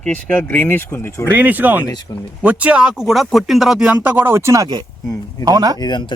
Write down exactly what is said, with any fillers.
Greenish ఉంది, greenish గా ఉంది. వచ్చే ఆకు కూడా కొట్టిన తర్వాత ఇదంతా కూడా వచ్చినాకే అవునా? ఇదంతా